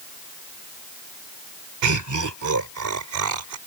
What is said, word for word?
(no speech)